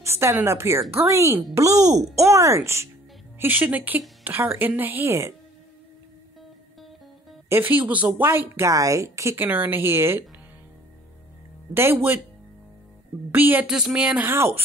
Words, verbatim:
standing up here. Green, blue, orange. He shouldn't have kicked her in the head. If he was a white guy kicking her in the head, they would be at this man's house.